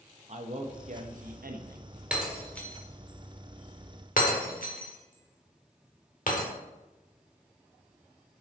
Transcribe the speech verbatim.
I won't guarantee anything.